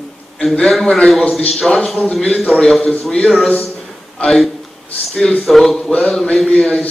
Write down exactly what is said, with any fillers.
And then when I was discharged from the military after three years, I still thought, well, maybe I